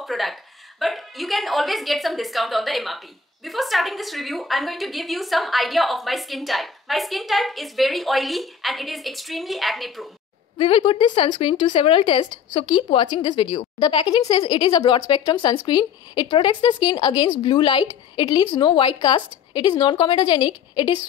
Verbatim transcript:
product, but you can always get some discount on the M R P. Before starting this review, I'm going to give you some idea of my skin type. My skin type is very oily and it is extremely acne prone. We will put this sunscreen to several tests, so keep watching this video. The packaging says it is a broad spectrum sunscreen. It protects the skin against blue light. It leaves no white cast. It is non-comedogenic. It is